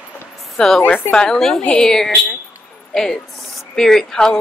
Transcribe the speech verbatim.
So we're finally here at Spirit Halloween.